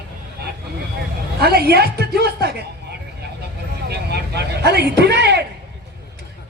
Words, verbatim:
ಅಲ್ಲ ಎಷ್ಟು ದಿವಸದಾಗ ಅಲ್ಲ ದಿನ ಹೇಳ್ರಿ